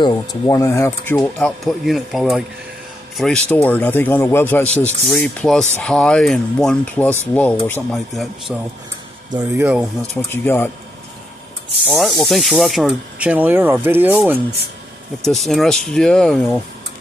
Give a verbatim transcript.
It's a one and a half joule output unit, probably like three stored. I think on the website it says three plus high and one plus low or something like that. So there you go. That's what you got. All right. Well, thanks for watching our channel here, our video, and if this interested you, you know,